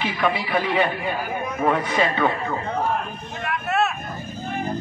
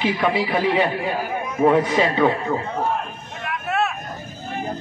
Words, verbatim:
की कमी खली है वो है सेंट्रो।